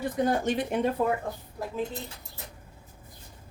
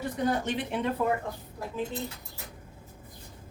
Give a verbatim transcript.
I'm just gonna leave it in there for uh, like maybe